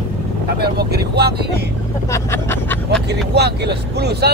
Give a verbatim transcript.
Kami mau kirim uang ini. Mau kirim uang kilo sepuluh.